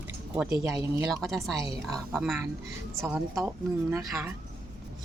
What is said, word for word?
ขวดใหญ่ๆอย่างนี้เราก็จะใส่ประมาณช้อนโต๊ะหนึ่งนะคะ